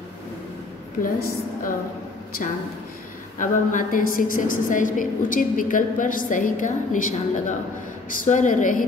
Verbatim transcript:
Plus चांद। अब हम आते हैं सिक्स एक्सरसाइज पे। उचित विकल्प पर सही का निशान लगाओ। स्वर रहित